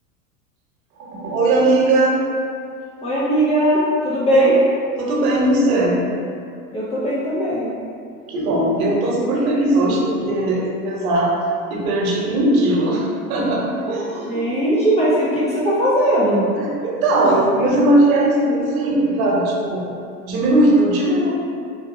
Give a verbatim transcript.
Oi, amiga, Oi, amiga, tudo bem? tudo bem e você? Eu tô bem também. Que bom, eu tô super feliz hoje porque eu fui pesar e perdi um quilo. Gente, mas e o que que você tá fazendo? Então, eu fiz uma dieta bem simples, sabe? Tipo, diminuir. Eu diminuí.